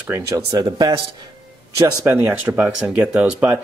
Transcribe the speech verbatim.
screen shields. They're the best. Just spend the extra bucks and get those. But